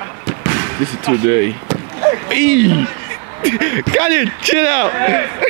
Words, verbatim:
This is today. Hey! Got it! Chill out!